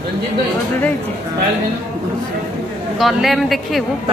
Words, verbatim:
गले देखिए